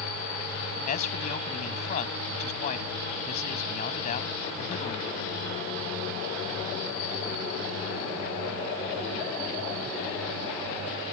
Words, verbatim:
As for the opening in front, which is wider, this is, beyond a doubt, a good window.